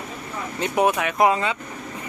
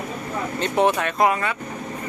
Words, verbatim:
นี่โปรสายคลองครับ